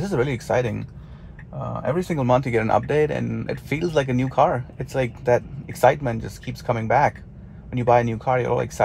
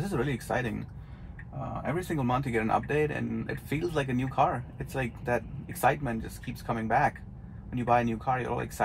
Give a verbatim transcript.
This is really exciting. Uh, every single month you get an update and it feels like a new car. It's like that excitement just keeps coming back. When you buy a new car, you're all excited.